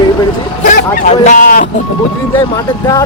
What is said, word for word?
মাঠের ধার